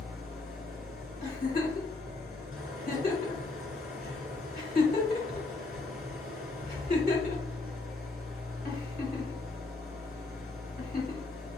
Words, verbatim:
(no speech)